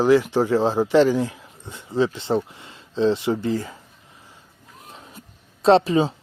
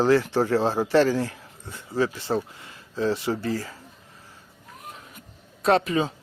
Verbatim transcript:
Але теж в агротерені виписав собі каплю.